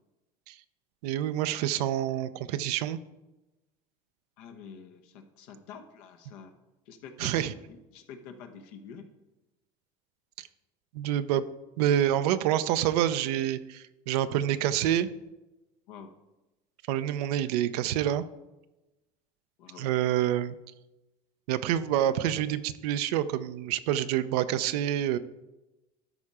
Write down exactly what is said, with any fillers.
Et oui, moi je fais ça en compétition. Ah, mais ça, ça tape là, ça. J'espère que t'es pas, Oui. défi- j'espère que t'es pas défiguré. De, bah, mais en vrai, pour l'instant, ça va. J'ai, j'ai un peu le nez cassé. Waouh, Enfin, le nez, mon nez, il est cassé là. waouh. Euh, et après, bah, après j'ai eu des petites blessures, comme, je sais pas, j'ai déjà eu le bras cassé. euh,